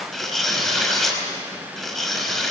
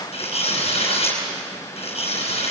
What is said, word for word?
(no speech)